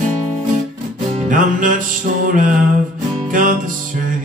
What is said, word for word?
and I'm not sure I've got the strength